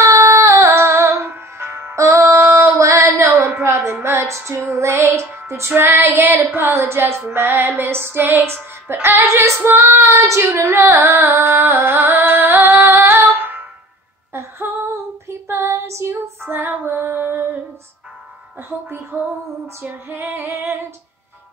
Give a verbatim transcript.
Oh, I know I'm probably much too late to try and apologize for my mistakes, but I just want you to know I hope he buys you flowers, I hope he holds your hand.